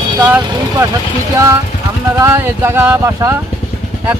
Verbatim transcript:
তার দুই পাশের থেকে আপনারা এই জায়গা বাসা